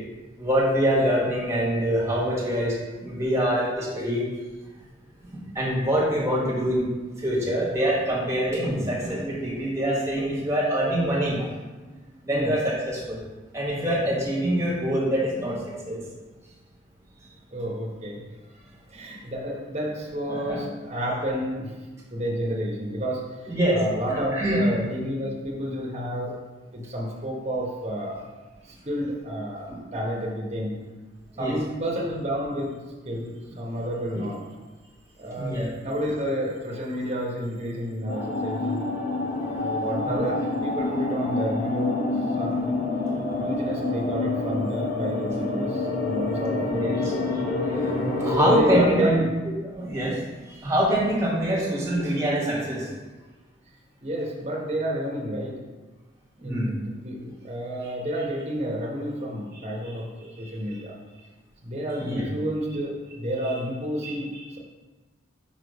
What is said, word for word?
what we are learning and uh, how much we are we are studying and what we want to do in future. They are comparing success with degree. They are saying if you are earning money, then you are successful, and if you are achieving your goal, that is not success. Oh, okay. That that's was Uh-huh. happen today generation because Yes. a lot of uh, degreeless people will have with some scope of uh, skilled uh, talent within. Some Yes. person will born with skill, some other will not. Uh, Yeah. Nowadays, the social media is increasing in our society. Uh, whatever people put it on the video, some useless they got it from the viral videos and short videos. Yes. So How they can got we? them. Yes. How can we compare social media and success? Yes, but they are earning, right? In Hmm. uh, they are getting a revenue from background of the social media. They are Yeah. influenced. They are imposing